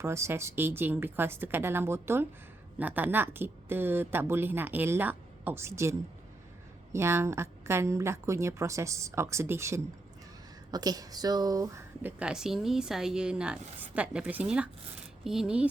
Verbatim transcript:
process aging, because dekat dalam botol, nak tak nak kita tak boleh nak elak oksigen yang akan berlakunya proses oxidation. Okay, so dekat sini saya nak start daripada sini lah. Ini